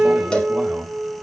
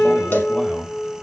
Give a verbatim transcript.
quite worthwhile.